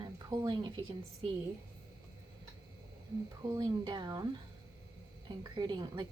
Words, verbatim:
I'm pulling, if you can see, I'm pulling down and creating like